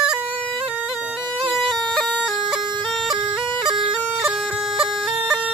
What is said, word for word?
(no speech)